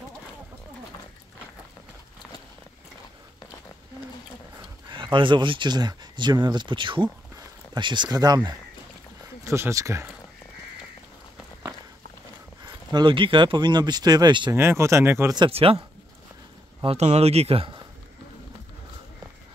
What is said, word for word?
Ale zauważycie, że idziemy nawet po cichu? Tak się skradamy. Troszeczkę. Na logikę powinno być tutaj wejście, nie? Jako ten, jako recepcja. Ale to na logikę.